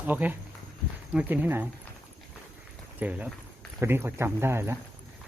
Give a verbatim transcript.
โอเคมากินที่ไหนเจอแล้วคนนี้เขาจำได้แล้ว